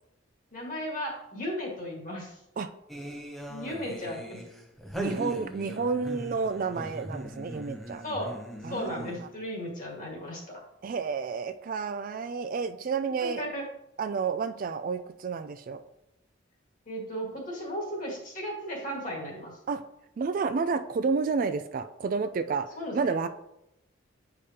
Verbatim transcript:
名前はゆめと言います。あ、ゆめちゃんです。日本、日本の名前なんですね、ゆめちゃん。そう、そうなんです。ドリームちゃんになりました。へえ、かわいい。え、ちなみに、あの、ワンちゃんはおいくつなんでしょう？えっと、今年もうすぐしちがつでさんさいになります。あ、まだ、まだ子供じゃないですか。子供っていうか、まだわ、